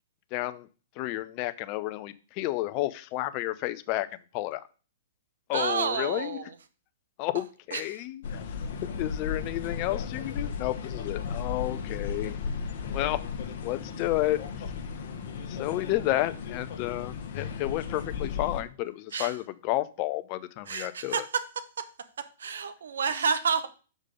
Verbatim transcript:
down through your neck and over, and then we peel the whole flap of your face back and pull it out. Oh, oh. Really? Okay. Is there anything else you can do? Nope, this is it. Okay. Well, let's do it. So we did that, and uh, it, it went perfectly fine, but it was the size of a golf ball by the time we got to it. Wow.